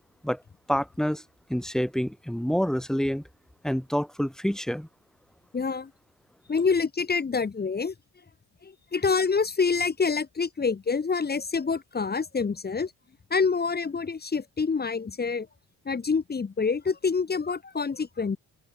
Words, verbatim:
but partners in shaping a more resilient and thoughtful future. Yeah, when you look at it that way, it almost feels like electric vehicles are less about cars themselves and more about a shifting mindset, urging people to think about consequences.